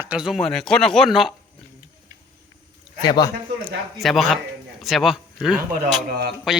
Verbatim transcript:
กระซุ่มเหมือนคนละคนเนาะแซ่บบ่แซ่บบ่ครับแซ่บบ่หือบ่ดอกดอก